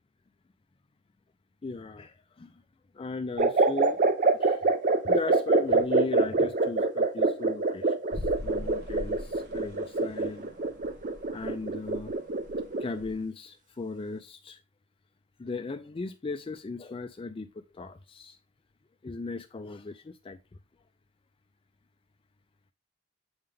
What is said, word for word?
Yeah, and also that's why many writers choose a peaceful locations, the mountains, riverside, and uh, cabins, forest. They, uh, these places inspires a deeper thoughts. It's nice conversations. Thank you.